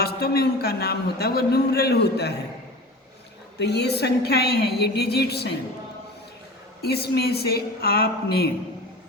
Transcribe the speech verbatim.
वास्तव में उनका नाम होता है वो न्यूमरल होता है। तो ये संख्याएं हैं, ये डिजिट्स हैं। इसमें से आपने